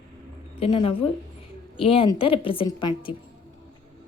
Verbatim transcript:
ಇದನ್ನು ನಾವು ಎ ಅಂತ ರೆಪ್ರೆಸೆಂಟ್ ಮಾಡ್ತೀವಿ.